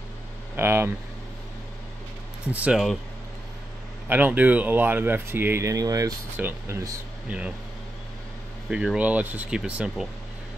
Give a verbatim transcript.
Um, and so I don't do a lot of F T eight anyways, so I just, you know, figure, well, let's just keep it simple.